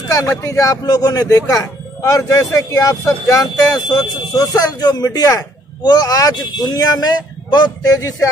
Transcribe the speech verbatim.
इसका नतीजा आप लोगों ने देखा है। और जैसे कि आप सब जानते हैं, सो, सोशल जो मीडिया है वो आज दुनिया में बहुत तेजी से